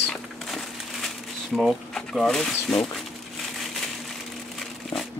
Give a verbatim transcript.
smoke garlic. Smoke. Yeah.